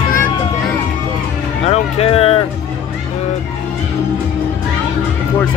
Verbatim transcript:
I don't care. Uh, of course,